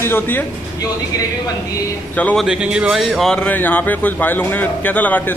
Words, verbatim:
चीज होती है? ये होती ग्रेवी बनती है। चलो वो देखेंगे भी भाई। और यहाँ पे कुछ भाई लोगों ने कैसा लगा टेस्ट?